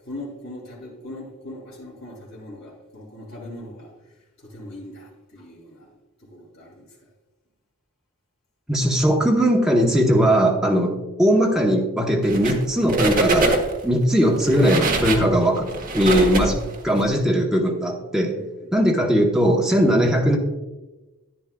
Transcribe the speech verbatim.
このこの食べこのこの場所のこの建物がこのこの食べ物がとてもいいんだっていうようなところってあるんですか？食文化についてはあの大まかに分けてみっつの文化がみっつよっつぐらいの文化がわかにまじが混じってる部分があって、なんでかというとせんななひゃくねん